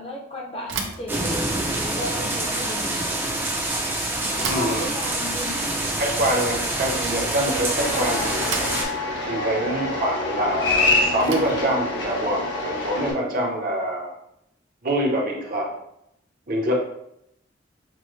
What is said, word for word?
nói con bạn thì khách quan trong người dân với khách quan thì cái khoảng là sáu mươi phần trăm là buồn, bốn mươi phần trăm là vui và bình thường bình thường